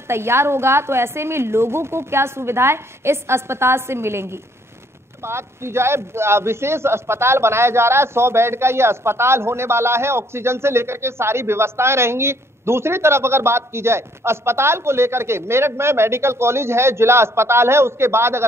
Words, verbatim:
तैयार होगा, तो ऐसे में लोगों को क्या सुविधाएं इस अस्पताल से मिलेंगी? बात की जाए, विशेष अस्पताल बनाया जा रहा है, सौ बेड का ये अस्पताल होने वाला है। ऑक्सीजन से लेकर के सारी व्यवस्थाएं रहेंगी। दूसरी तरफ अगर बात की जाए अस्पताल को लेकर के, मेरठ में मेडिकल कॉलेज है, जिला अस्पताल है, उसके बाद अगर